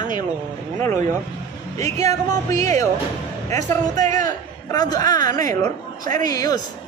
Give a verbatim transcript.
Lho, ngono lho ya. Iki aku mau piye yo? Es serute kan rada aneh lho, serius.